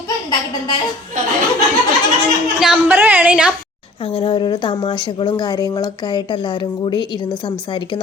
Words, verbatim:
Number വേണേ. അങ്ങനെ ഓരോരോ തമാശകളും കാര്യങ്ങളൊക്കെ ആയിട്ട് എല്ലാവരും കൂടി ഇരുന്ന് സംസാരിക്കുന്ന